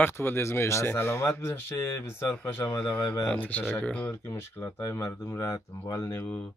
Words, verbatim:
وقت ولدیز میشته. سلامت باشی، بسیار خوش آمد آقای بیانی. تشکر که مشکلات های مردم را دنبال نبود